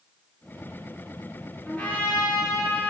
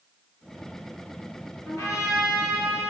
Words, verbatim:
(no speech)